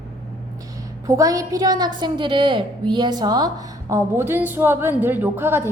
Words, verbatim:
보강이 필요한 학생들을 위해서 어, 모든 수업은 늘 녹화가 되기